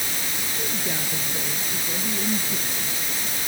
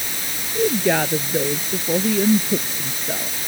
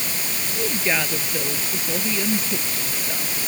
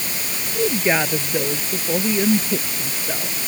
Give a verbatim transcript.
He gathered those before he unhooked himself.